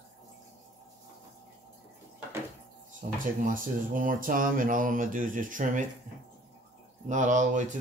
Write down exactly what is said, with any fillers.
So I'm taking my scissors one more time, and all I'm going to do is just trim it, not all the way to